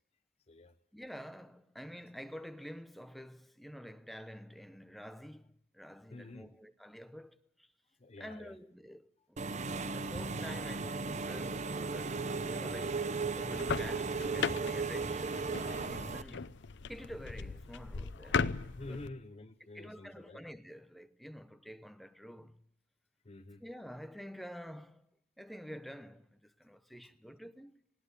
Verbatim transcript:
So yeah. Yeah, I mean, I got a glimpse of his, you know, like talent in Razi, Razi, that movie Hmm. with Alia Bhatt. And Yeah, yeah. uh, the first time I was impressed was, you know, like with the man who did music, uh, Sanju. He did a very small role there. It was, Hmm. Vin- it, it Vin was kind Sanju, of right? funny there, like, you know, to take on that role. Hmm. Yeah, I think, uh, I think we are done with this conversation. Don't you think?